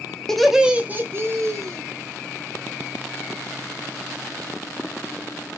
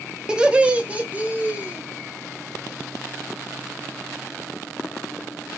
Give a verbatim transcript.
(no speech)